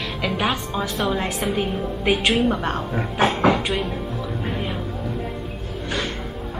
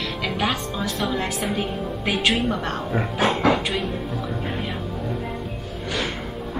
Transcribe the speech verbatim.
and that's also like something they dream about. Yeah. Like they dream. Okay. Yeah.